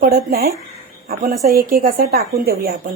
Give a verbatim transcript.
पडत नाही. आपण असं एक एक असं टाकून देऊया आपण